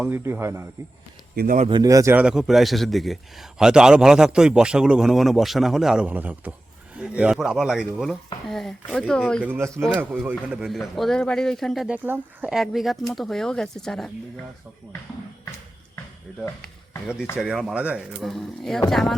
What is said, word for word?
Positive হয় না আর কি। কিন্তু আমার ভেন্ডি গাছের চেহারা দেখো প্রায় শেষের দিকে, হয়তো আরও ভালো থাকতো এই বর্ষাগুলো ঘন ঘন বর্ষা না হলে আরও ভালো থাকতো। এরপর আবার লাগিয়ে দেবো বলো। হ্যাঁ ওই তো বেগুন গাছ তুলে না ওইখানটা ভেন্ডি গাছ, ওদের বাড়ির ওইখানটা দেখলাম এক বিঘাত মতো হয়েও গেছে চারা। এটা এটা দিচ্ছি আর আমার মারা যায়, এটা হচ্ছে আমার